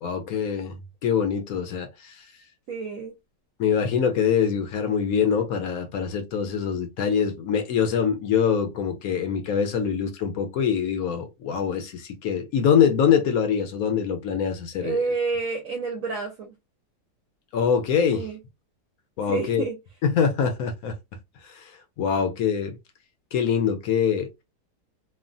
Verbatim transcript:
Wow, qué, qué bonito. O sea, Sí, me imagino que debes dibujar muy bien, ¿no? Para, para hacer todos esos detalles. Me, yo, o sea, yo como que en mi cabeza lo ilustro un poco y digo, wow, ese sí que... ¿Y dónde, dónde te lo harías o dónde lo planeas hacer? eh? eh, en el brazo, Ok, sí, wow, qué... sí, wow, qué, qué lindo, qué...